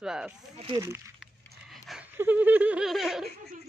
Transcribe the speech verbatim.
बस